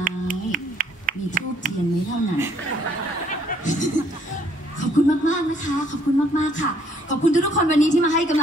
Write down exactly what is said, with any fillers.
มีทูบเทียนไม่เท่านั้นขอบคุณมากๆนะคะขอบคุณมากๆค่ะขอบคุณทุกๆคนวันนี้ที่มาให้กำลัง